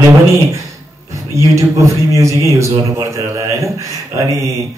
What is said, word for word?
पनि युट्युबको free म्युजिकै use गर्नु पर्थ्यो होला हैन अनि